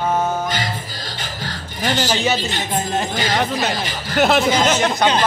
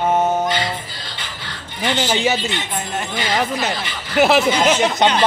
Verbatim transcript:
नहीं नहीं सह्याद्री अजून नाही अजून